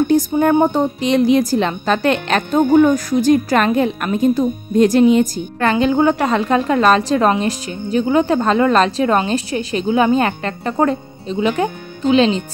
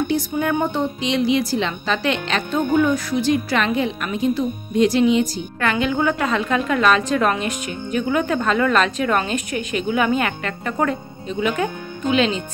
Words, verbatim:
টিস্পুনের মতো তেল দিয়েছিলাম, তাতে এতগুলো সুজির ট্রায়াঙ্গেল আমি কিন্তু ভেজে নিয়েছি। ট্রায়াঙ্গেলগুলোতে হালকা হালকা লালচে রং এসছে, যেগুলোতে ভালো লালচে রং এসছে সেগুলো আমি একটা একটা করে এগুলোকে তুলে নিচ্ছি।